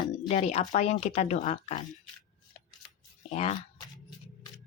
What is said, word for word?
dari apa yang kita doakan. Ya.